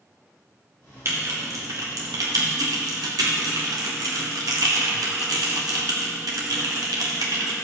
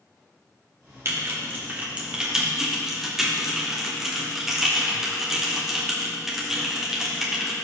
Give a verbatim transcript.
(no speech)